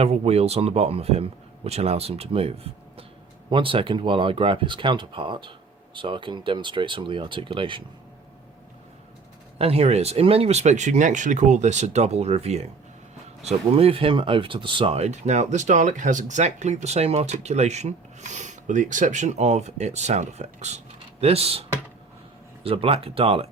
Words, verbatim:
several wheels on the bottom of him, which allows him to move. One second while I grab his counterpart, so I can demonstrate some of the articulation. And here it is. In many respects you can actually call this a double review. So we'll move him over to the side. Now this Dalek has exactly the same articulation, with the exception of its sound effects. This is a black Dalek.